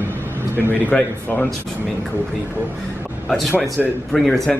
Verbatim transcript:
It's been really great in Florence for meeting cool people. I just wanted to bring your attention